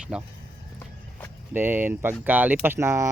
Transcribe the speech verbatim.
no. Then pagkalipas na